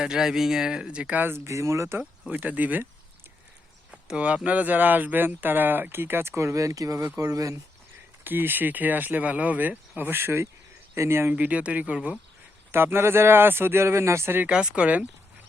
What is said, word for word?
Driving এর যে কাজ মূলত ওইটা দিবে। তো আপনারা যারা আসবেন তারা কি কাজ করবেন, কিভাবে করবেন, কি শিখে আসলে ভালো হবে, অবশ্যই এ নিয়ে আমি ভিডিও তৈরি করব। তো আপনারা যারা সৌদি আরবের নার্সারির কাজ করেন